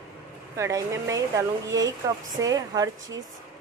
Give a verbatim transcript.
कढ़ाई में मैं डालूँगी यही कप से हर चीज़